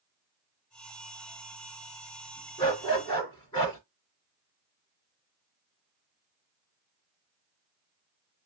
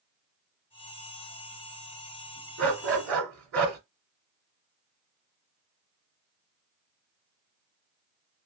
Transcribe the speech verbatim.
(no speech)